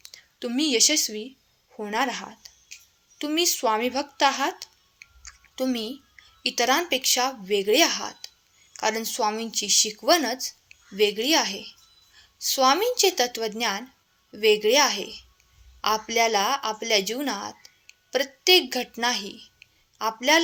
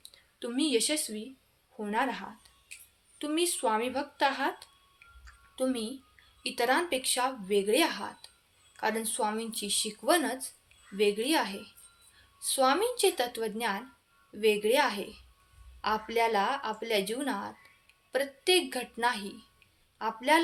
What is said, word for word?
तुम्ही यशस्वी होणार आहात. तुम्ही स्वामीभक्त आहात. तुम्ही इतरांपेक्षा वेगळे आहात, कारण स्वामींची शिकवणच वेगळी आहे. स्वामींचे तत्त्वज्ञान वेगळे आहे. आपल्याला आपल्या जीवनात प्रत्येक घटना ही आपल्याला